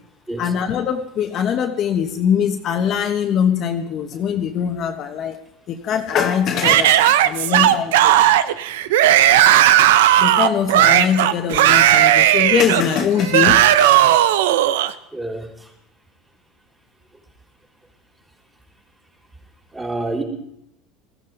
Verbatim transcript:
And Yes. another que- another thing is misaligning long time goals when they don't have align, they can't align together on a long time goal. They can't also align together on a long time goal. So here is my own view. Yeah. Uh,